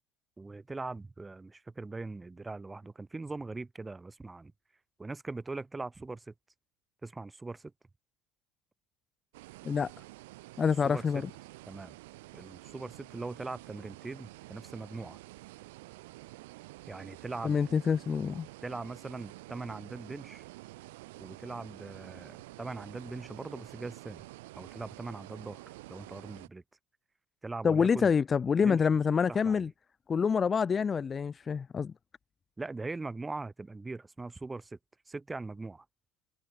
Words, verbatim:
وتلعب آه، مش فاكر باين الدراع لوحده، كان في نظام غريب كده بسمع عنه. وناس كانت بتقولك تلعب سوبر ست. تسمع عن السوبر ست؟ لا، عايزك السوبر تعرفني برضه. ست، تمام. السوبر ست اللي هو تلعب تمرينتين في نفس المجموعة. يعني تلعب تمرينتين في نفس المجموعة. تلعب مثلا تمن عدات بنش، وتلعب تمن عدات بنش برضه بس جهاز ثاني، او تلعب تمن عدات ظهر لو انت ارنولد سبليت. تلعب طب وليه وليكن طيب طب وليه ما انت بنش لما طب ما انا تحت اكمل عالي. كلهم ورا بعض يعني، ولا ايه؟ مش فاهم قصدك. لا، ده هي المجموعة هتبقى كبيرة، اسمها سوبر ست. ست يعني المجموعة.